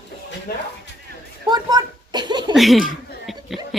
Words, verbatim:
พูดพูด